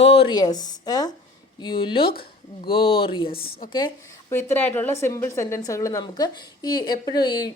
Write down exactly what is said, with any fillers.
glorious. Uh, you look glorious. Okay. അപ്പോൾ ഇത്രയായിട്ടുള്ള simple സെൻറ്റൻസുകൾ നമുക്ക് ഈ എപ്പോഴും ഈ